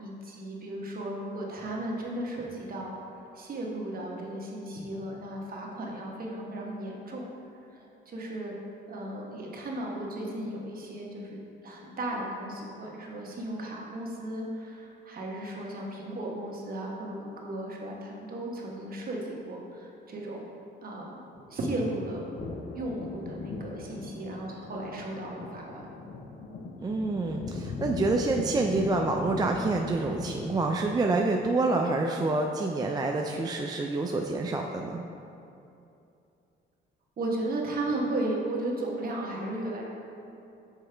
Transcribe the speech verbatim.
以及比如说如果他们真的涉及到泄露到这个信息了，那罚款要非常非常严重。就是，呃，也看到过最近有一些就是很大的公司，或者说信用卡公司，还是说像苹果公司啊，或者谷歌是吧，他们都曾经涉及过这种，呃，泄露的用户的那个信息，然后后来收到过罚款。嗯，那你觉得现现阶段网络诈骗这种情况是越来越多了，还是说近年来的趋势是有所减少的呢？我觉得他们会我觉得总量还是越来越多。